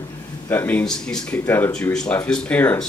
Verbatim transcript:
That means he's kicked out of Jewish life. His parents